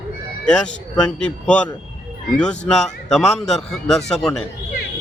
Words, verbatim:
S twenty four ન્યૂઝના તમામ દર્શકોને